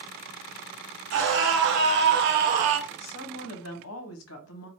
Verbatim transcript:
Some one of them always got the monkey.